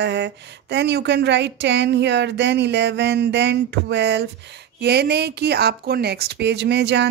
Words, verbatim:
है. Then you can write ten here, then eleven, then twelve. ये नहीं कि आपको नेक्स्ट पेज में जाना